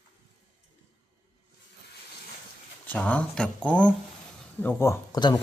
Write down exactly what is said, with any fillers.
자, 됐고 요거 그 다음에